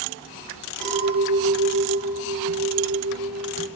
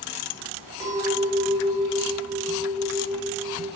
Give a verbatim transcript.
(no speech)